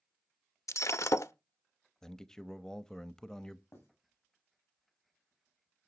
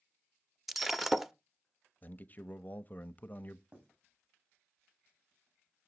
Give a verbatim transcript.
Then get your revolver and put on your